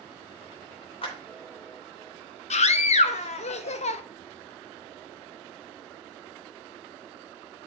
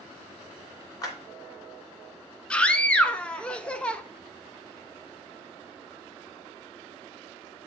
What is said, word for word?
(no speech)